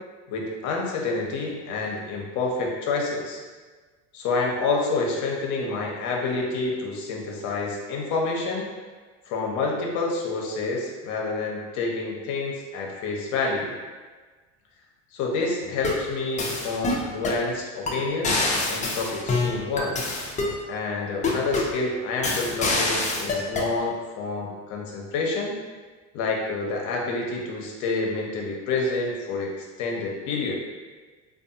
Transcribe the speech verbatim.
with uncertainty and imperfect choices. So I am also strengthening my ability to synthesize information from multiple sources rather than taking things at face value. So this helps me form nuanced opinions instead of extreme ones. And uh, another skill I am developing is long-form concentration, like uh, the ability to stay mentally present for extended period.